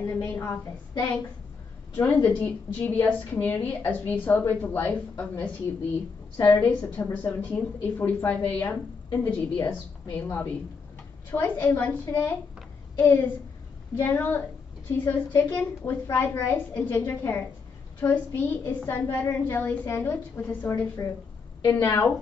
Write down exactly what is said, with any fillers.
in the main office. Thanks. Join the D G B S community as we celebrate the life of Miss Heatley, Saturday, September seventeenth, eight forty-five a m in the G B S main lobby. Choice A lunch today is General Chiso's chicken with fried rice and ginger carrots. Choice B is sun butter and jelly sandwich with assorted fruit. And now,